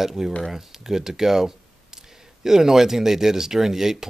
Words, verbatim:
we were uh, good to go. The other annoying thing they did is during the eight